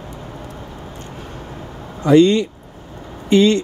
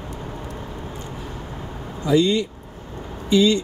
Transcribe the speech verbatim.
Aí, e